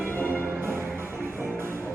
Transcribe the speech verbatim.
(no speech)